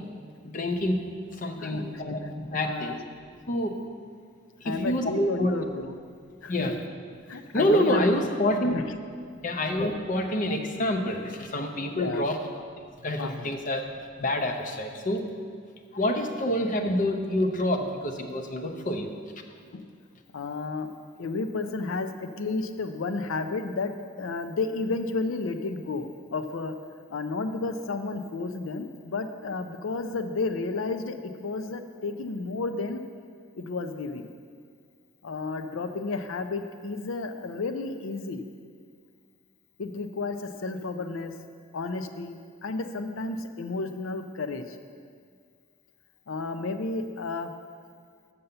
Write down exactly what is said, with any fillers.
drinking something bad things. So if I'm you was actually what you're saying. yeah, I no, no, no. totally I was quoting. Yeah, I was quoting an example. Some people yeah. drop these kind of things as bad habits, right? So, what is the one habit that you dropped because it wasn't good for you? uh, every person has at least one habit that uh, they eventually let it go of uh, uh, not because someone forced them, but uh, because they realized it was uh, taking more than it was giving. Uh, dropping a habit is uh, really easy. It requires a self-awareness, honesty, and sometimes emotional courage. Uh, maybe uh,